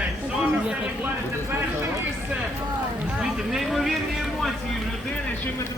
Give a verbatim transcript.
Неймовірні емоції в людини, що ми